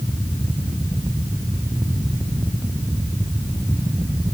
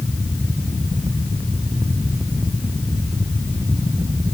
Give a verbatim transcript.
(no speech)